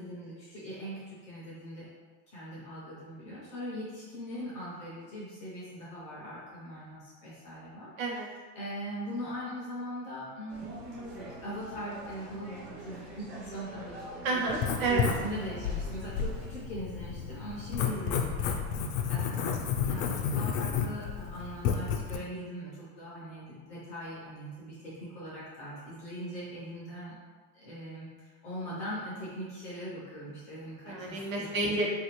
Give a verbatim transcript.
dediğimde, küçük e en küçükkeni dediğimde kendim algıladığımı biliyorum. Sonra yetişkinlerin algılayabileceği bir seviyesi daha var. Arka manası vs. var. Evet. Eee, bunu aynı zamanda, ımm, Avatar, eee, bu animasyon Hı hı. Evet. izlediğimde de yaşamıştım. Mesela çok küçükken izlemiştim ama şimdi izlediğimde, eee, yani çok daha farklı anlamlar çıkarabildim ve çok daha, hani, d detay, hani, tabii teknik olarak da artık izleyince elimden, emm, olmadan, eee, teknik şeylere bakıyorum, işte, hani, kaç Yani, mesleğin